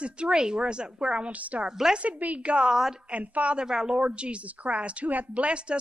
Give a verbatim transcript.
three, where is that, where I want to start. Blessed be God and Father of our Lord Jesus Christ, who hath blessed us